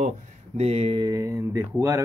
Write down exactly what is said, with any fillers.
de, de jugar